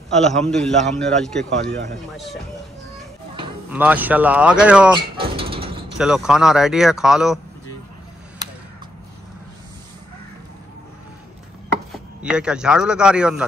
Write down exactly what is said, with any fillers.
अल्हम्दुलिल्लाह हमने राज के खा लिया है। माशाल्लाह माशाल्लाह। आ गए हो, चलो खाना रेडी है, खा लो जी। ये क्या झाड़ू लगा रही हो अंदर?